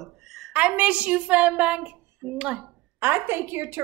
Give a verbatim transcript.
I miss you, Fernbank. I think you're terrific.